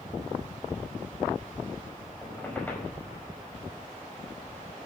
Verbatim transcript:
(no speech)